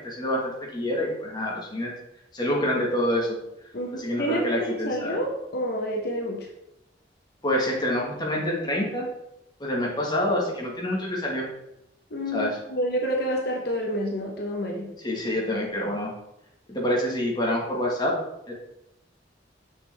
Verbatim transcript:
Creciendo bastante taquillera y pues nada, los cines se lucran de todo eso. Así que no ¿Tiene creo que la poco que quiten, ¿sabes? salió o eh, tiene mucho? Pues se estrenó justamente el treinta pues, del mes pasado, así que no tiene mucho que salió, Mm, ¿sabes? bueno, yo creo que va a estar todo el mes, ¿no? Todo mayo. Sí, sí, yo también creo, bueno. ¿Qué te parece si paramos por WhatsApp?